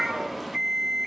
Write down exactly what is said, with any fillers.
(no speech)